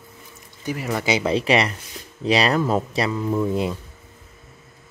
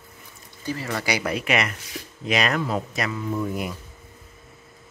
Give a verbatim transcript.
Tiếp theo là cây bảy K, giá một trăm mười ngàn.